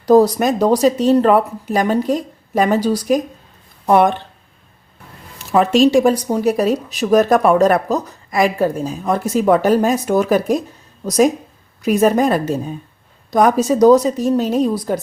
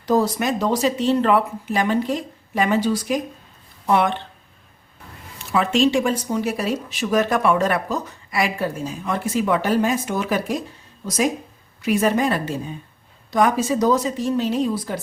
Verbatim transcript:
तो उसमें दो से तीन ड्रॉप लेमन के लेमन जूस के और और तीन टेबलस्पून के करीब शुगर का पाउडर आपको ऐड कर देना है और किसी बॉटल में स्टोर करके उसे फ्रीज़र में रख देना है। तो आप इसे दो से तीन महीने यूज़ कर